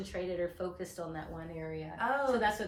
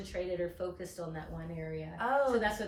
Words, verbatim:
concentrated or focused on that one area. Oh, so that's what